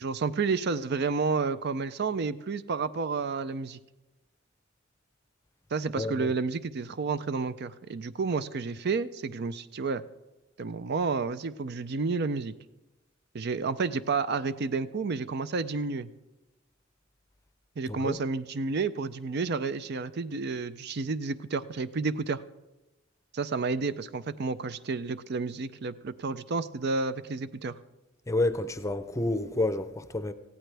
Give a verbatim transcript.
Je ressens plus les choses vraiment euh, comme elles sont, mais plus par rapport à la musique. Ça, c'est parce que le- la musique était trop rentrée dans mon cœur. Et du coup, moi, ce que j'ai fait, c'est que je me suis dit, ouais, c'est un moment, euh, vas-y, il faut que je diminue la musique. J'ai, en fait, j'ai pas arrêté d'un coup, mais j'ai commencé à diminuer. Et j'ai Ok. commencé à me diminuer, et pour diminuer, j'ai arrêté, j'ai arrêté de- euh, d'utiliser des écouteurs. J'avais plus d'écouteurs. Ça, ça m'a aidé, parce qu'en fait, moi, quand j'étais, j'écoutais la musique, la, la plupart du temps, c'était de- avec les écouteurs. Et ouais, quand tu vas en cours ou quoi, genre par toi-même.